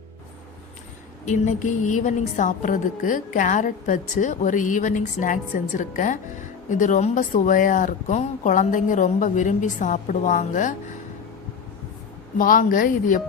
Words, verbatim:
இன்றைக்கி ஈவினிங் சாப்பிட்றதுக்கு கேரட் வச்சு ஒரு ஈவினிங் ஸ்நாக்ஸ் செஞ்சுருக்கேன். இது ரொம்ப சுவையாக இருக்கும், குழந்தைங்க ரொம்ப விரும்பி சாப்பிடுவாங்க. வாங்க இது